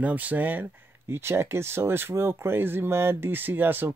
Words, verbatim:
You know what I'm saying? You check it, so it's real crazy, man. D C got some